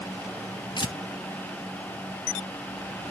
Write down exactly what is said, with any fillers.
(no speech)